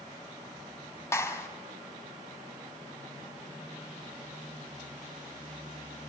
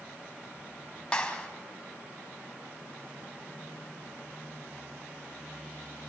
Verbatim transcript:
(no speech)